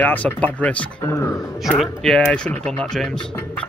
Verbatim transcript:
That's a bad risk. Should have, yeah, he shouldn't have done that, James.